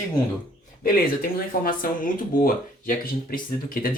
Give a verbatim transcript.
Segundo, beleza, temos uma informação muito boa, já que a gente precisa do quê? Da